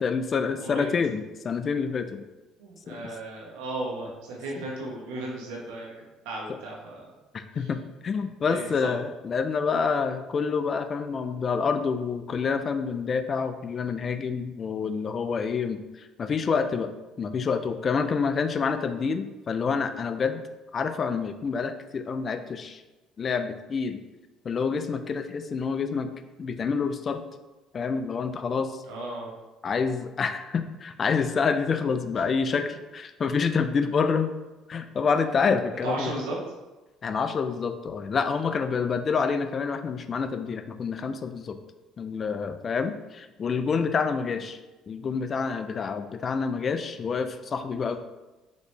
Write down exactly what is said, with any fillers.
ده الس- والله. السنتين السنتين اللي فاتوا. س- س- اه آه والله سنتين س- فاتوا واليوم اللي فات بالذات بقى يعني كان تعب وبتاع ف بس ايه صعبة. آه، لعبنا بقى كله بقى فاهم على الأرض، وكلنا فاهم بندافع وكلنا بنهاجم، واللي هو إيه، مفيش وقت بقى، مفيش وقت. وكمان كان ما كانش معانا تبديل، فاللي هو أنا أنا بجد عارفة لما يكون بقالك كتير أوي ما لعبتش لعب تقيل، فاللي هو جسمك كده تحس إن هو جسمك بيتعمل له ريستارت، فاهم اللي هو أنت خلاص اه عايز عايز الساعة دي تخلص بأي شكل. مفيش تبديل بره. طبعا أنت عارف انتوا الكلام عشرة ده. بالظبط. احنا عشرة بالظبط اه، لا هم كانوا بيبدلوا علينا كمان واحنا مش معانا تبديل، احنا كنا خمسة بالظبط ال- فاهم. والجون بتاعنا ما جاش، الجون بتاعنا بتاع بتاعنا ما جاش، واقف صاحبي بقى.